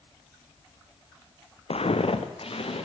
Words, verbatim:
(no speech)